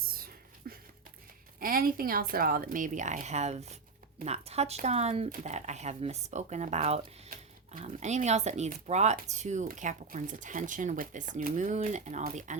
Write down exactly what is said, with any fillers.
anything else at all that maybe I have not touched on, that I have misspoken about, um, anything else that needs brought to Capricorn's attention with this new moon and all the